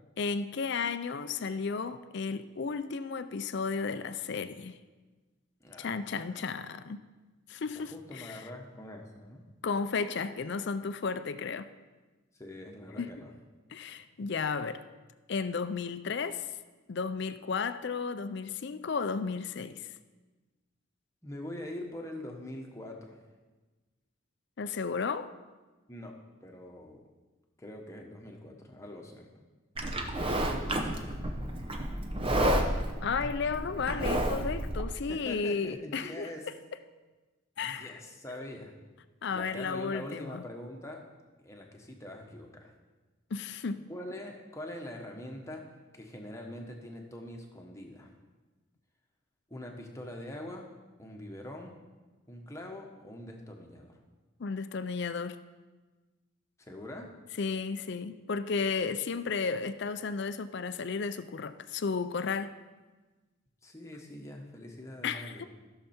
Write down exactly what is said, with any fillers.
¿En qué año salió el último episodio de la serie? Chan, Ah, chan, chan. ya justo me agarras con eso, ¿no? Con fechas que no son tu fuerte, creo. Sí, la verdad que no. Ya, a ver. ¿En dos dos mil tres, dos mil cuatro, dos mil cinco o dos mil seis? Me voy a ir por el dos mil cuatro. ¿Estás seguro? No, pero creo que es el dos mil cuatro, algo sé. Ay, Leo, no vale, correcto, sí. Yes, yes, sabía. A Ya ver, te la hago yo la última última. pregunta en la que sí te vas a equivocar. ¿Cuál es, cuál es la herramienta que generalmente tiene Tommy escondida? ¿Una pistola de agua, un biberón, un clavo o un destornillador? Un destornillador. ¿Segura? Sí, sí, porque siempre está usando eso para salir de su, curra- su corral. Sí, sí, ya. Felicidades, Maggie.